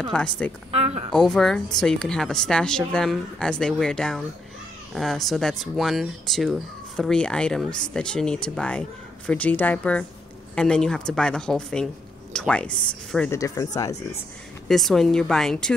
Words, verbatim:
plastic uh-huh. over, so you can have a stash of them as they wear down. Uh, so that's one, two, three items that you need to buy for G diaper, and then you have to buy the whole thing twice for the different sizes. This one you're buying two